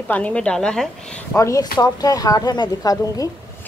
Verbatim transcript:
पानी में डाला है और ये सॉफ्ट है, हार्ड है, मैं दिखा दूंगी।